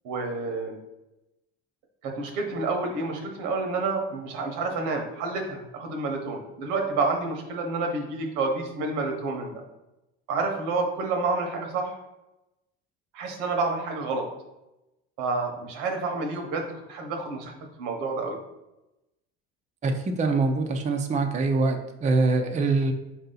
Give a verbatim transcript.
وكانت مشكلتي من الأول إيه، مشكلتي من الأول إن أنا مش ع مش عارف أنام، حليتها آخد الMelatonin، دلوقتي بقى عندي مشكلة إن أنا بييجي لي كوابيس من الMelatonin ده، عارف اللي هو كل أمّا أعمل حاجة صح، أحس إن أنا باعمل حاجة غلط، فمش عارف أعمل إيه وبجد كنت حابب آخد نصيحتك في الموضوع ده أوي. أكيد أنا موجود عشان أسمعك أي وقت. آآ ال